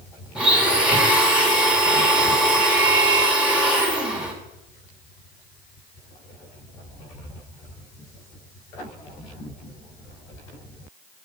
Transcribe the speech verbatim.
(no speech)